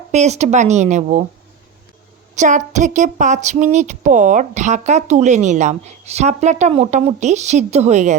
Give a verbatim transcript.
Paste বানিয়ে নেব। চার থেকে পাঁচ মিনিট পর ঢাকা তুলে নিলাম। শাপলাটা মোটামুটি সিদ্ধ হয়ে গেছে।